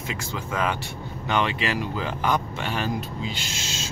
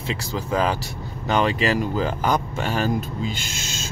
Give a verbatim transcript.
fixed with that. Now again we're up and we should